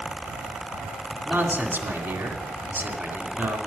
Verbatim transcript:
Nonsense, my dear, as if I didn't know.